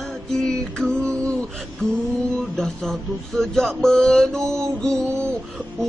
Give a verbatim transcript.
Hatiku, ku dah satu sejak menunggu.